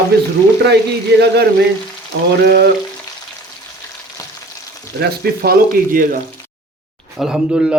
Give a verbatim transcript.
आप ज़रूर ट्राई कीजिएगा घर में और रेसिपी फॉलो कीजिएगा। अल्हम्दुलिल्लाह